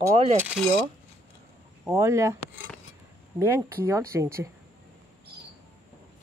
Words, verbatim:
Olha aqui, ó. Olha. Bem aqui, ó, gente.